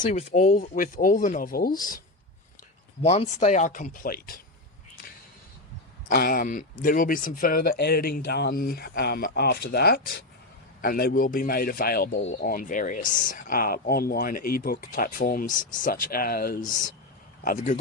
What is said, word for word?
with all with all the novels, once they are complete, um, there will be some further editing done um, after that, and they will be made available on various uh, online ebook platforms such as uh, the Google